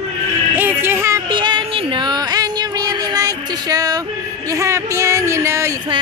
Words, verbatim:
If you're happy and you know, and you really like to show, you're happy and you know you clap.